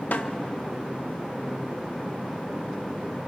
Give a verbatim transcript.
(no speech)